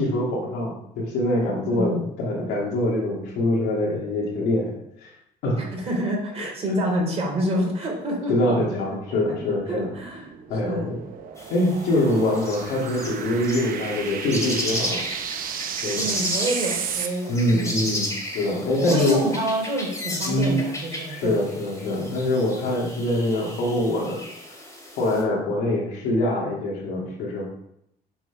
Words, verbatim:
技术的保障，就现在敢做敢敢做这种出租车的人也挺厉害，心脏很强是吗？心脏很强，是的，是的，是的。哎是，呦，哎，就是我我开始组织一路下这个对接协防，这个，嗯，我也有，我也有，嗯嗯，是的，哎，但我会用是，它，就挺方便的，嗯，其实，是的，是的，是的，但是我看现在这个，包括我后来在国内试驾的一些车，是是